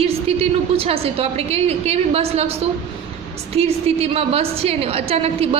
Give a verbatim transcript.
સ્થિર સ્થિતિનું પૂછાશે તો આપણે કેવી કેવી બસ લખશું? સ્થિર સ્થિતિમાં બસ છે ને અચાનકથી બસ